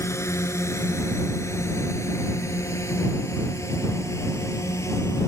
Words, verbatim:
(no speech)